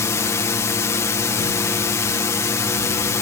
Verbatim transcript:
(no speech)